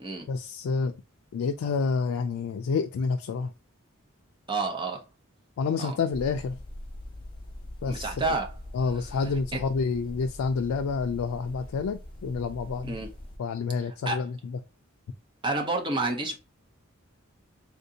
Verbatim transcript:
امم. بس آه، لقيتها يعني زهقت منها بصراحة، اه اه وانا مسحتها اه. في الاخر. بس مسحتها. اه بس حد من صحابي لسه عنده اللعبة، قال له هبعتها لك ونلعب مع بعض، امم. واعلمها لك صاحبي بقى بيحبها. انا برضو ما عنديش